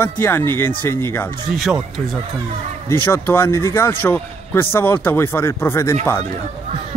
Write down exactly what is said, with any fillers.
Quanti anni che insegni calcio? diciotto esattamente. diciotto anni di calcio, questa volta vuoi fare il profeta in patria?